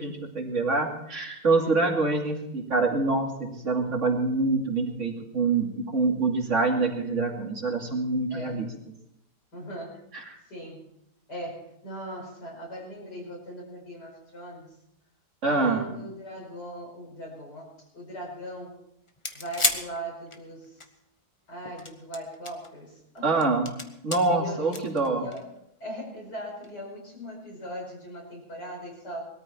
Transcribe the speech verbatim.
a gente consegue ver lá. Então, os dragões em si, cara, e nossa, eles fizeram um trabalho muito bem feito com, com o design daqueles dragões. Olha, são muito realistas. Uhum. Sim. É, nossa, agora lembrei, voltando para Game of Thrones, ah. o dragão, o dragão, o dragão vai pro lado dos, ai, dos White Walkers. Ah, nossa, oh, que dó. É, exato, e é o último episódio de uma temporada e só